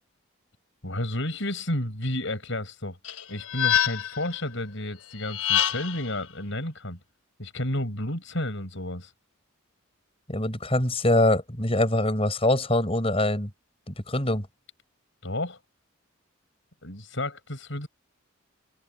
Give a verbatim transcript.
Woher soll ich wissen? Wie? Erklär's doch. Ich bin doch kein Forscher, der dir jetzt die ganzen Zelldinger äh, nennen kann. Ich kenne nur Blutzellen und sowas. Ja, aber du kannst ja nicht einfach irgendwas raushauen ohne ein 'ne Begründung. Doch? Ich sag, das würde